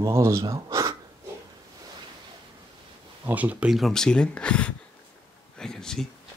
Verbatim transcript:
walls as well. Also the paint from ceiling. I can see.